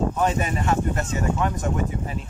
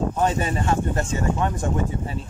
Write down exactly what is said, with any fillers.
I then have to investigate the crime, as I would do any